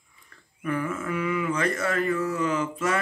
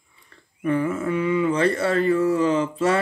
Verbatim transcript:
Uh, and why are you uh, planning